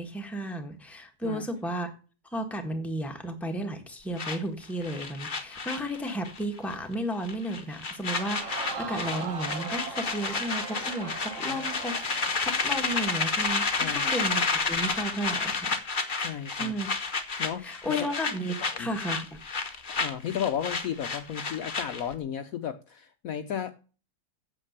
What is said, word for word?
แค่ห้าง บิวรู้สึกว่าพออากาศมันดีอะเราไปได้หลายที่เราไปได้ทุกที่เลยมันค่อนข้างที่จะแฮปปี้กว่าไม่ร้อนไม่เหนอะหนะสมมติว่าอากาศร้อนอย่างเงี้ยมันต้องพกเยอะใช่ไหมพกหมวกพกร่มพกพัดลมอย่างเงี้ยใช่ไหมค่อนข้างดึงแบบบิวไม่ชอบเท่าไหร่ค่ะใช่คอืรับมเนาะอุ้ยแล้วแบบนี้ค่ะค่ะอ่าที่จะบอกว่าบางทีแบบว่าบางทีอากาศร้อนอย่างเงี้ยคือแบบไหนจะ